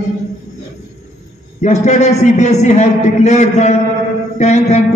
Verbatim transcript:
Yesterday C B S E has declared the tenth and